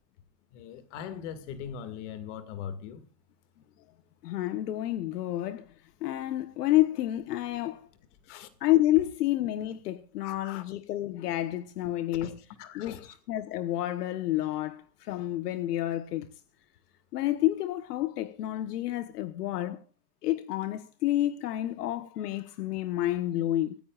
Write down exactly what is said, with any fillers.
Uh, I am just sitting only, and what about you? I'm doing good. And when I think I I really see many technological gadgets nowadays, which has evolved a lot from when we are kids. When I think about how technology has evolved, it honestly kind of makes me mind blowing.